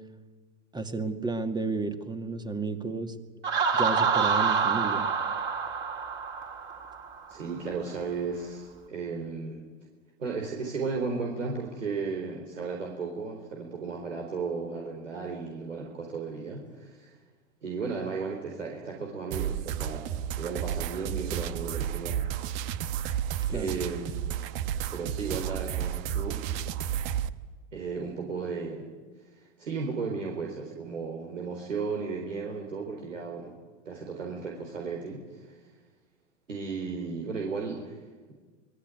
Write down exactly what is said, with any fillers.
hacer un plan de vivir con unos amigos ya separado de mi familia. Sí, claro, sabes. El... Bueno, es, es igual un buen, buen plan porque se abarata un poco, sale un poco más barato arrendar y bueno, los costos de vida. Y bueno, además igual estás, estás con tus amigos, o sea, igual le pasa bien y eso es muy genial. Eh, pero sí, igual sabes, eh, un poco de... Sí, un poco de miedo puede ser, así como de emoción y de miedo y todo, porque ya bueno, te hace totalmente responsable de ti. Y bueno, igual